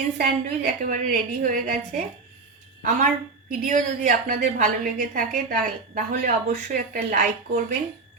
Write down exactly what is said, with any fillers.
Sandwich একেবারে ready হয়ে গেছে। আমার ভিডিও যদি আপনাদের ভালো লেগে থাকে তাহলে অবশ্যই একটা লাইক করবেন,